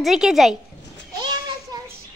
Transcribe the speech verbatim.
যে কে যাই